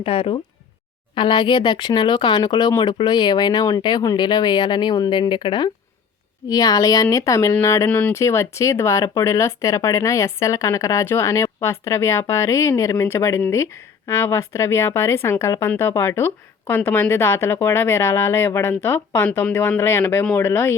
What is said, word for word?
అంటారు. అలాగే దక్షిణలో కానుకలు ముడుపులు ఏవైనా ఉంటే హుండీలో వేయాలని ఉందండి ఇక్కడ. ఈ ఆలయాన్ని తమిళనాడు నుంచి వచ్చి ద్వారపొడిలో స్థిరపడిన ఎస్ఎల్ కనకరాజు అనే వస్త్ర వ్యాపారి నిర్మించబడింది. ఆ వస్త్ర వ్యాపారి సంకల్పంతో పాటు కొంతమంది దాతలు కూడా విరాళాలు ఇవ్వడంతో పంతొమ్మిది వందల ఎనభై మూడులో